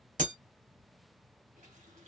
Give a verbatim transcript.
(no speech)